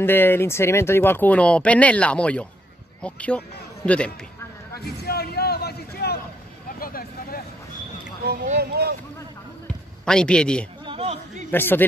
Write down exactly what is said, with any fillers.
L'inserimento di qualcuno. Pennella, muoio. Occhio, due tempi. Mani, piedi verso te.